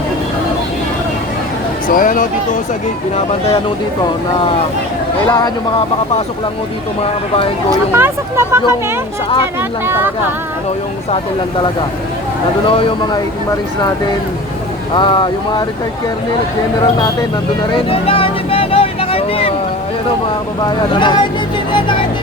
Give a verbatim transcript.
So ayan o, dito sa gate, binabantayan o dito na kailangan yung mga makapasok lang o dito mga kababayan ko. Yung, makapasok na ba kami? Yung sa atin lang talaga. Ano, yung sa atin lang talaga. Nandun o yung mga eighteen Marines natin. Ah, yung mga retired colonel at general natin, nandun na rin. So, uh, ayan o mga kababayan. Ano?